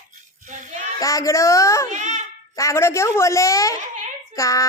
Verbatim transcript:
કાગડો કાગડો કેવું બોલે? કા